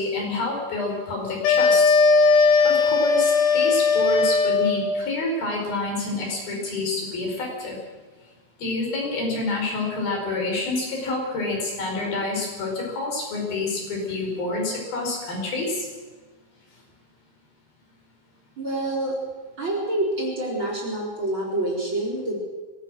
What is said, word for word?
and help build public trust. Of course, these boards would need clear guidelines and expertise to be effective. Do you think international collaborations could help create standardized protocols for these review boards across countries? Well, I think international collaboration could